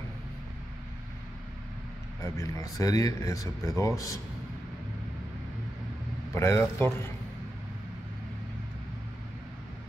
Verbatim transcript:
Ahí viene la serie S P dos Predator.